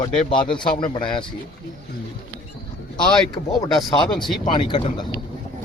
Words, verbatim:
ਵੱਡੇ ਬਾਦਲ ਸਾਹਿਬ ਨੇ ਬਣਾਇਆ ਸੀ। ਆ ਇੱਕ ਬਹੁਤ ਵੱਡਾ ਸਾਧਨ ਸੀ ਪਾਣੀ ਕੱਢਣ ਦਾ।